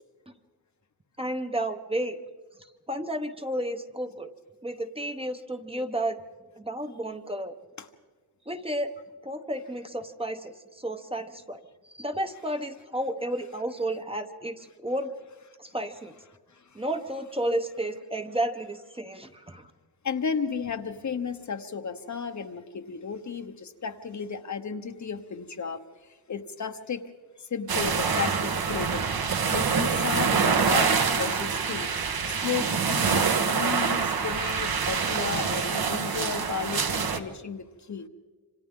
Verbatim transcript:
And the way Punjabi chole is cooked with the tea leaves to give the dark brown color with a perfect mix of spices, so satisfying. The best part is how every household has its own spice mix. No two choles taste exactly the same. And then we have the famous sarson ka saag and makki di roti, which is practically the identity of Punjab. It's rustic, simple, packed with flavor. During summer, it's perfect for this too. Slow cooking, onions, chilies, paprika, and ginger, garlic, and finishing with ghee.